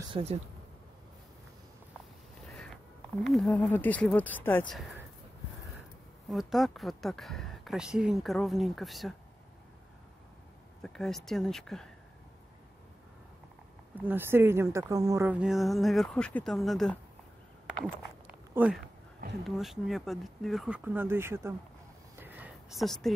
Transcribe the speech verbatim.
Судит. Да, вот если вот встать вот так, вот так красивенько, ровненько все. Такая стеночка. На среднем таком уровне. На, на верхушке там надо... Ой, я думала, что мне под... на верхушку надо еще там состричь.